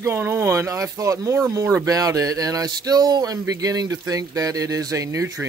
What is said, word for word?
Going on, I've thought more and more about it, and I still am beginning to think that it is a nutrient.